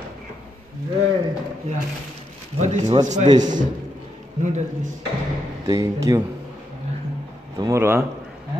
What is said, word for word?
Yeah. Yeah. What is What's this? this? Noodle this. Thank you. Tomorrow, huh?